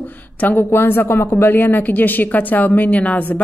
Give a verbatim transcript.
tangu kuanza kwa makubaliano ya kijeshi kati ya Armenia na Azerbaijan.